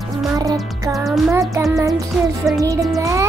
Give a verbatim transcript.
மறக்காம கமெண்ட்ஸ் சொல்லிடுங்க.